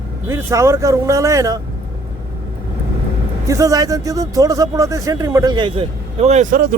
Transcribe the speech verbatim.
वीर सावरकर रुग्णालय आहे ना, तिथं जायचं, तिथून थोडंसं पुढं ते सेंट्रिंग मटेरियल घ्यायचं. हे बघा, हे सरळ